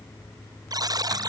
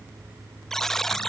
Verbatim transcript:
(no speech)